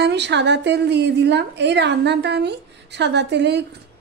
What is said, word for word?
আমি সাদা তেল দিয়ে দিলাম। এই রান্নাটা আমি সাদা তেলেই